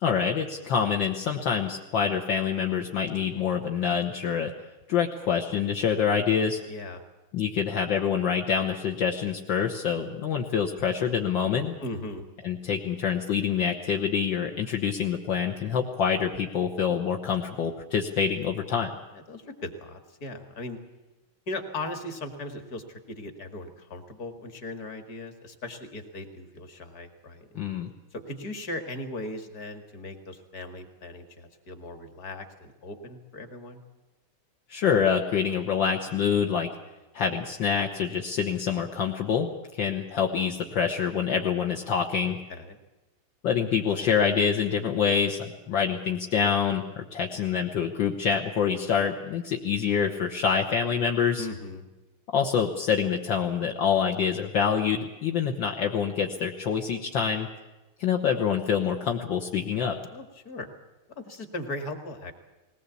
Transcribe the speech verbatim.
All right, it's common, and sometimes quieter family members might need more of a nudge or a direct question to share their ideas. Yeah. You could have everyone write down their suggestions first so no one feels pressured in the moment. Hmm. And taking turns leading the activity or introducing the plan can help quieter people feel more comfortable participating over time. Yeah, those are good thoughts. Yeah. I mean, you know, honestly, sometimes it feels tricky to get everyone comfortable when sharing their ideas, especially if they do feel shy, right? Mm. So, could you share any ways then to make those family planning chats feel more relaxed and open for everyone? Sure, uh, creating a relaxed mood like having snacks or just sitting somewhere comfortable can help ease the pressure when everyone is talking. Okay. Letting people share ideas in different ways, like writing things down or texting them to a group chat before you start, makes it easier for shy family members. Hmm. Also, setting the tone that all ideas are valued, even if not everyone gets their choice each time, can help everyone feel more comfortable speaking up. Oh, sure. Well, this has been very helpful, actually.